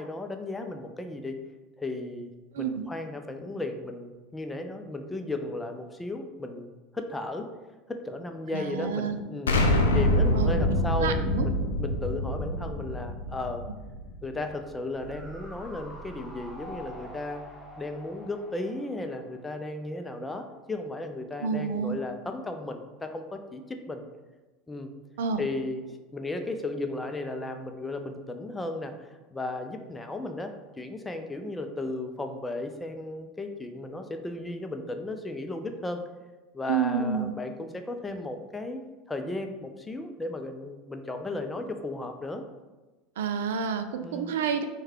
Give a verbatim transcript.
nó đánh giá mình một cái gì đi thì mình Ừm. khoan hả phản ứng liền, mình như nãy nói mình cứ dừng lại một xíu, mình hít thở, hít cỡ năm giây gì đó, mình À. ừm, chìm hít một hơi thật Ồ, sâu, lạ nhỉ? mình mình tự hỏi bản thân mình là, ờ, người ta thực sự là đang muốn nói lên cái điều gì, giống như là người ta đang muốn góp ý hay là người ta đang như thế nào đó, chứ hông phải là người ta đang, gọi Ồ. là, tấn công mình, ta không có chỉ trích mình. Ừm, Ờ. thì mình nghĩ là cái sự dừng lại này là làm mình, gọi là, bình tĩnh hơn nè, và giúp não mình á chuyển sang, kiểu như là, từ phòng vệ sang cái chuyện mà nó sẽ tư duy nó bình tĩnh, nó suy nghĩ logic hơn. Và Ừm. bạn cũng sẽ có thêm một cái thời gian một xíu để mà mình mình chọn cái lời nói cho phù hợp nữa. À, cũng cũng Ừm. hay đấy.